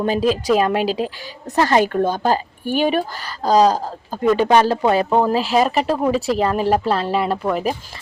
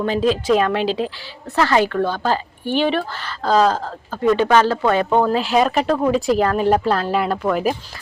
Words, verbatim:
Movement ചെയ്യാൻ വേണ്ടിയിട്ട് സഹായിക്കുള്ളൂ. അപ്പോൾ ഈ ഒരു ബ്യൂട്ടി പാർലറിൽ പോയപ്പോൾ ഒന്ന് ഹെയർ കട്ട് കൂടി ചെയ്യാമെന്നുള്ള പ്ലാനിലാണ് പോയത്.